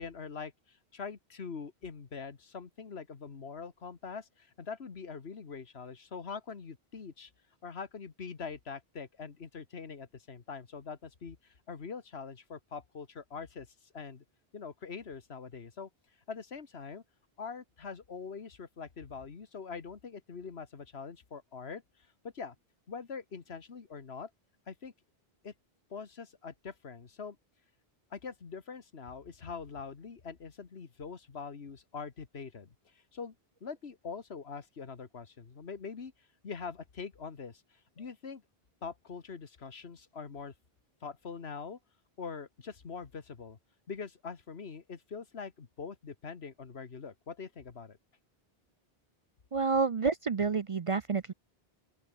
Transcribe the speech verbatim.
or like try to embed something like of a moral compass, and that would be a really great challenge. So how can you teach, or how can you be didactic and entertaining at the same time? So that must be a real challenge for pop culture artists and, you know, creators nowadays. So at the same time, art has always reflected value, so I don't think it's really much of a challenge for art. But yeah, whether intentionally or not, I think it poses a difference. So I guess the difference now is how loudly and instantly those values are debated. So let me also ask you another question. So may- Maybe you have a take on this. Do you think pop culture discussions are more thoughtful now, or just more visible? Because as for me, it feels like both depending on where you look. What do you think about it? Well, visibility definitely.